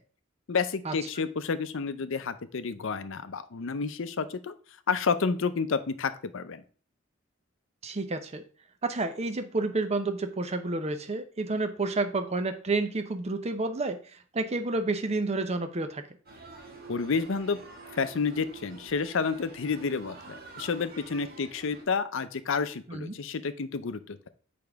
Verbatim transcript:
Basic আচ্ছা। টেকসই পোশাকের সঙ্গে যদি হাতে তৈরি গয়না বা ওড়না মিশিয়ে সচেতন আর স্বতন্ত্র কিন্তু আপনি থাকতে পারবেন। ঠিক আছে। আচ্ছা, এই যে পরিবেশ বান্ধব যে পোশাকগুলো রয়েছে, এই ধরনের পোশাক বা গয়নার ট্রেন্ড কি খুব দ্রুতই বদলায়? নাকি এগুলো বেশি দিন ধরে জনপ্রিয় থাকে? পরিবেশ বান্ধব ফ্যাশনের যে ট্রেন্ড সেটা সাধারণত ধীরে ধীরে বদলায়। এসবের পেছনে টেকসইতা আর যে কারুশিল্প হুম। রয়েছে সেটা কিন্তু গুরুত্ব থাকে।